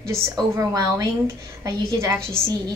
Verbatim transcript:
just overwhelming. Uh, you could actually see